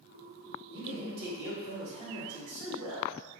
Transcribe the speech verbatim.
You can dig your those handwriting so well.